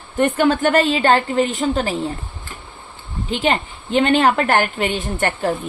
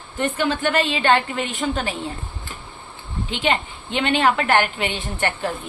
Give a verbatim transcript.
तो इसका मतलब है ये डायरेक्ट वेरिएशन तो नहीं है, ठीक है। ये मैंने यहाँ पर डायरेक्ट वेरिएशन चेक कर दिया।